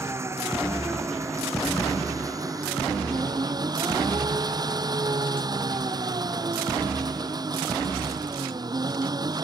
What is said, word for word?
(no speech)